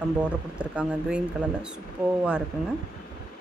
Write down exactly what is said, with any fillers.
Border கொடுத்துருக்காங்க green கலரில் சூப்பராக இருக்குங்க.